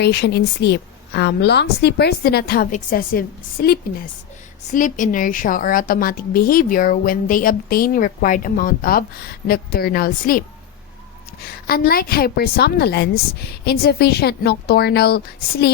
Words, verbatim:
in sleep. Um, long sleepers do not have excessive sleepiness, sleep inertia, or automatic behavior when they obtain required amount of nocturnal sleep. Unlike hypersomnolence, insufficient nocturnal sleep